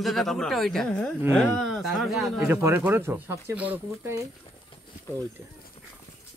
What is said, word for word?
কুকুরটা ওইটা এটা পরে করেছো সবচেয়ে বড় কুকুরটা এই তো ওইটা